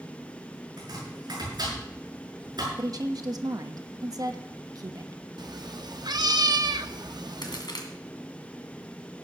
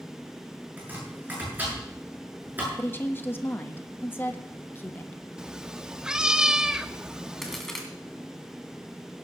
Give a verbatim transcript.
But he changed his mind and said, keep it.